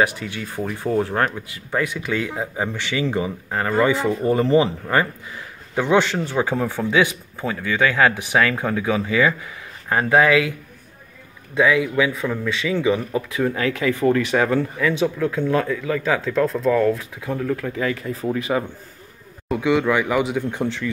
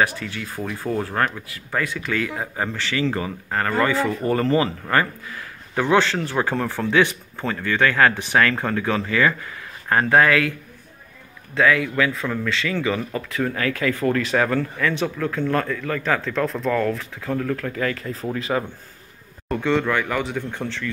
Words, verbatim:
S T G forty-fours, right, which is basically a, a machine gun and a rifle all in one, right? The Russians were coming from this point of view. They had the same kind of gun here, and they they went from a machine gun up to an A K forty-seven. Ends up looking like, like that. They both evolved to kind of look like the A K forty-seven. Good, right? Loads of different countries